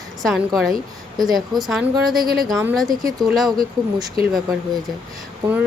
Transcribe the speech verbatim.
স্নান করাই। তো দেখো স্নান করাতে গেলে গামলা থেকে তোলা ওকে খুব মুশকিল ব্যাপার হয়ে যায়। কোনো